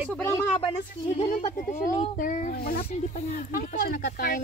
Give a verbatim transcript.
Sobrang mahaba na skin. Ganun pati ito siya later. Wala pa, hindi pa, hindi pa siya nagka-time.